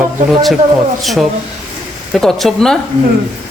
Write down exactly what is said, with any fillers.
সবগুলো হচ্ছে কচ্ছপ, কচ্ছপ না?